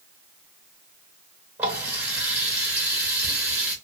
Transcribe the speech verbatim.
(no speech)